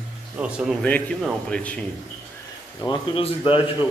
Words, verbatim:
Não, você não vem aqui não, Pretinho. É uma curiosidade que eu